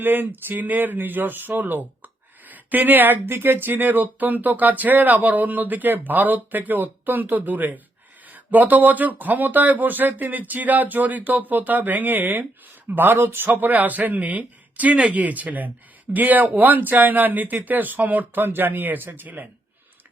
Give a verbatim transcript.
ছিলেন চীনের নিজস্ব লোক। তিনি একদিকে চীনের অত্যন্ত কাছের, আবার অন্যদিকে ভারত থেকে অত্যন্ত দূরের। গত বছর ক্ষমতায় বসে তিনি চিরাচরিত প্রথা ভেঙে ভারত সফরে আসেননি, চীনে গিয়েছিলেন, গিয়ে ওয়ান চায়না নীতিতে সমর্থন জানিয়ে এসেছিলেন।